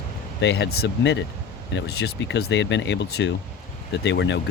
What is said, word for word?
they had submitted, and it was just because they had been able to that they were no good.